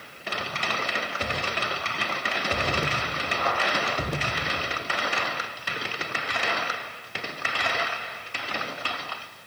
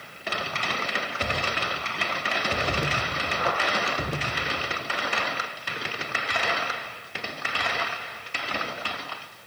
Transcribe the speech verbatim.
(no speech)